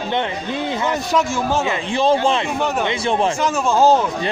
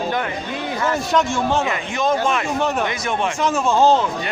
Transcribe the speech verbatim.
No, he has. Shag your mother. Yeah, your wife. Your mother. Where's your wife? Son of a whore. Yeah.